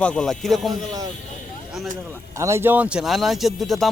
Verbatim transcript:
পাগলা কিরকম আনাই যাওয়া আনছেন আনাইচের দুইটা দাম